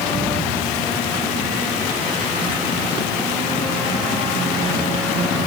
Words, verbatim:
(no speech)